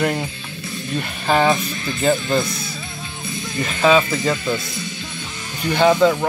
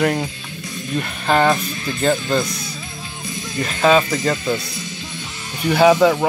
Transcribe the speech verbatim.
You have to get this. You have to get this. If you have that